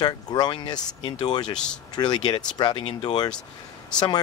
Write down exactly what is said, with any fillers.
start growing this indoors or really get it sprouting indoors somewhere